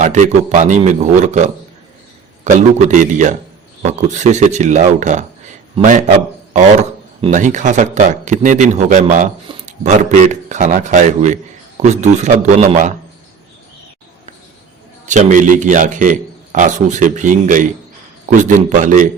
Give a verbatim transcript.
आटे को पानी में घोर कर कल्लू को दे दिया। वह गुस्से से चिल्ला उठा, मैं अब और नहीं खा सकता। कितने दिन हो गए माँ भर पेट खाना खाए हुए, कुछ दूसरा दो न माँ। चमेली की आंखें आंसू से भीग गई। कुछ दिन पहले